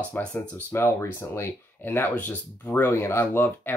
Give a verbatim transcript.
lost my sense of smell recently, and that was just brilliant. I loved